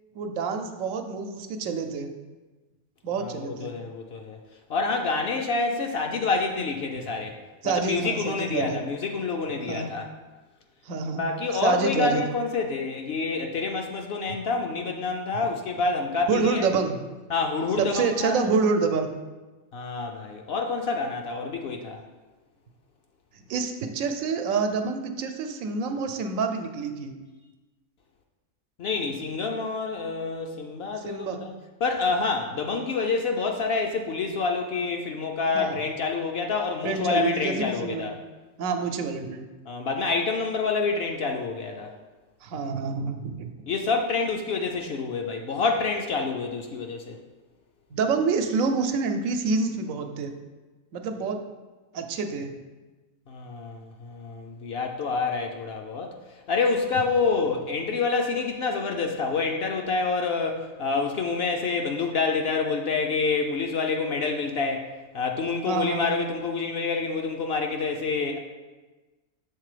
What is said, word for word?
वो डांस बहुत मूव उसके चले थे, बहुत चले थे। वो तो है, वो तो है। और हाँ, गाने शायद से साजिद वाजिद ने लिखे थे सारे, मतलब म्यूजिक उन्होंने दिया था, म्यूजिक उन लोगों ने दिया था। हाँ, बाकी और कोई गाने कौन से थे? ये तेरे मस्त मस्त तो नैन था, मुन्नी बदनाम था, उसके बाद हमका हुड़ हुड़ दबंग। हाँ, हुड़ हुड़ सबसे अच्छा था हुड़ हुड़ दबंग। हाँ भाई, और कौन सा गाना था? और भी कोई था इस पिक्चर से, दबंग पिक्चर से सिंघम और सिम्बा भी निकली थी। नहीं नहीं, सिंघम और सिम्बा सिम्बा पर हाँ, दबंग की वजह से बहुत सारा ऐसे पुलिस वालों की फिल्मों का हाँ, ट्रेंड चालू हो गया था, और मूछ वाला भी ट्रेंड चालू हो गया था। हाँ, मूछ वाला ट्रेंड, बाद में आइटम नंबर वाला भी ट्रेंड चालू हो गया था। हाँ हाँ, ये सब ट्रेंड उसकी वजह से शुरू हुए भाई, बहुत ट्रेंड्स चालू हुए थे उसकी वजह से। दबंग में स्लो मोशन एंट्री सीन्स भी बहुत थे, मतलब बहुत अच्छे थे। हाँ हाँ, याद तो आ रहा है थोड़ा बहुत। अरे उसका वो एंट्री वाला सीन ही कितना जबरदस्त था। वो एंटर होता है और आ, उसके मुंह में ऐसे बंदूक डाल देता है और बोलता है कि पुलिस वाले को मेडल मिलता है, आ, तुम उनको गोली मारोगे तुमको कुछ नहीं मिलेगा, लेकिन वो तुमको मारेंगे तो ऐसे